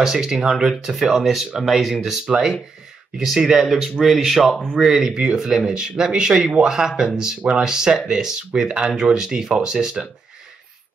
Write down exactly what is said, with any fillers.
sixteen hundred to fit on this amazing display. You can see there it looks really sharp, really beautiful image. Let me show you what happens when I set this with Android's default system.